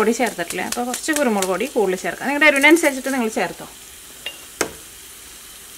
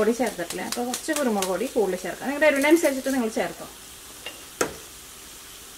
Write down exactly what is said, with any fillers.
പൊടി ചേർത്തിട്ടില്ല. അപ്പോൾ കുറച്ച് കുരുമുളക് പൊടി കൂടുതൽ ചേർക്കാം. നിങ്ങളുടെ എരിവിനനുസരിച്ചിട്ട് നിങ്ങൾ ചേർത്തോ.